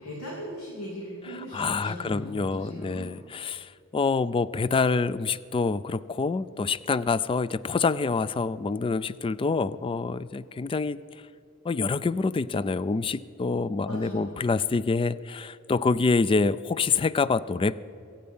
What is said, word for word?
배달 음식 얘기를 또 할 수 아 있잖아요. 그럼요. 네. 어 뭐 배달 음식도 그렇고 또 식당 가서 이제 포장해 와서 먹는 음식들도 어 이제 굉장히 어 여러 겹으로 돼 있잖아요. 음식도 뭐 안에 보면 맞아요. 플라스틱에 또 거기에 이제 혹시 새까 봐 또 랩